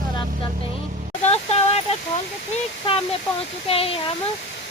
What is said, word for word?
और आप चलते हैं। दोस्तों वाटर फॉल के ठीक सामने पहुंच चुके हैं हम।